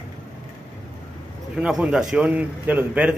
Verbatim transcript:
Es una fundación de los verdes.